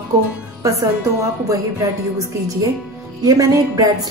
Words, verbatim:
आपको पसंद हो आप वही ब्रेड यूज कीजिए। ये मैंने एक ब्रेड